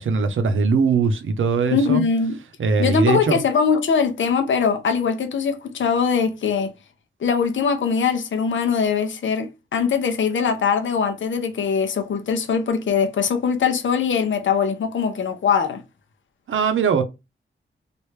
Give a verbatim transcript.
a las horas de luz y todo eso. Ujú. Eh, Yo y de tampoco es que hecho, sepa mucho del tema, pero al igual que tú sí he escuchado de que la última comida del ser humano debe ser antes de seis de la tarde o antes de que se oculte el sol, porque después se oculta el sol y el metabolismo como que no cuadra. ah, mira vos.